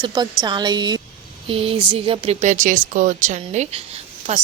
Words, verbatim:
మైసూర్ పాక్ చాలా ఈజీగా ప్రిపేర్ చేసుకోవచ్చండి. ఫస్ట్